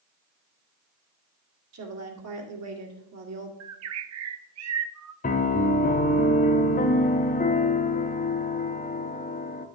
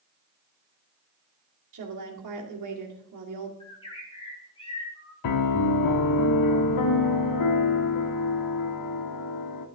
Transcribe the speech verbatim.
Chauvelin quietly waited while the old